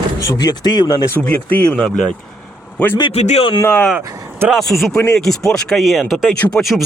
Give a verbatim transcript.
Суб'єктивна, не суб'єктивна, блядь. Возьми, піди он на трасу, зупини якийсь Porsche Cayenne, то той чупа-чуп